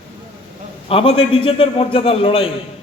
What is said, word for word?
আমাদের নিজেদের মর্যাদার লড়াই।